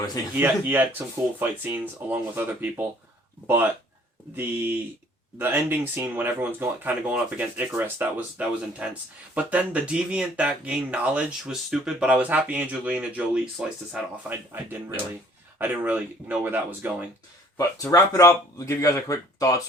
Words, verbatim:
he had, he had some cool fight scenes along with other people, but the the ending scene when everyone's going kind of going up against Icarus, that was that was intense. But then the deviant that gained knowledge was stupid. But I was happy Angelina Jolie sliced his head off. I I didn't really I didn't really know where that was going. But to wrap it up, we'll give you guys a quick thoughts